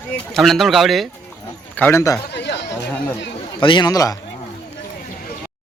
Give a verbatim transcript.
తమ్ముడు ఎంత కావిడి కావిడి ఎంత పదిహేను వందలా